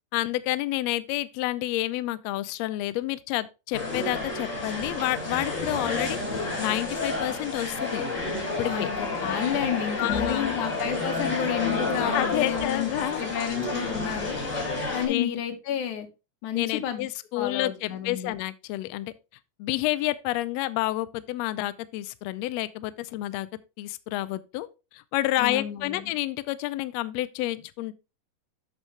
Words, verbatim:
అందుకని నేనైతే ఇట్లాంటియేమి మాకవసరం లేదు. మీరు చెప్ చెప్పేదాకా చెప్పండి. వా వాడిప్పుడు ఆల్రెడీ నైన్టీ ఫైవ్ పర్సెంట్ ఒస్తది. ఇప్పుడు మే అయితే చాలులే అండి. ఇంక మరి ఆ! ఇంకా ఫైవ్ పర్సెంట్ కూడా ఎందుకు అదే రావట్లేదు అని కదా! చెప్పే పేరెంట్స్ కూడా ఉన్నారు. కానీ నే మీరైతే మంచి నేనైతే పద్ధతి ఫాలో స్కూల్లో అవుతున్నారండి. చెప్పేసాను యాక్చువల్లీ. అంటే బిహేవియర్ పరంగా బాగోకపోతే మా దాకా తీసుకురండి. లేకపోతే అసలు మా దాకా తీసుకురావద్దు. వాడు రాయకపోయినా అవునండి. నేను ఇంటికొచ్చాక నేను కంప్లీట్ చేయించుకుం